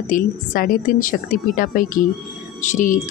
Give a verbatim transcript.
तील साडेतीन शक्तिपीठापैकी श्री